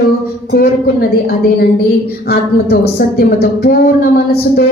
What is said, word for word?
కోరుకున్నది అదేనండి, ఆత్మతో సత్యముతో పూర్ణ మనసుతో